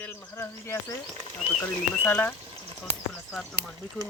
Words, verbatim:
તેલમાં હરાવી રહ્યા છે આપણે કરેલી મસાલા સૌથી પહેલાં સ્વાદ પ્રમાણે મીઠું